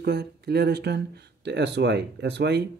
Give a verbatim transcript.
Square, clear student. तो S Y S Y